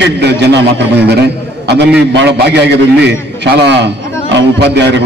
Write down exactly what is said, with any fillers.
ಜನ ಮಾತ್ರ ಬಂದಿದ್ದಾರೆ. ಅದರಲ್ಲಿ ಬಹಳ ಭಾಗಿಯಾಗಿರೋದ್ರಲ್ಲಿ ಶಾಲಾ ಉಪಾಧ್ಯಾಯರು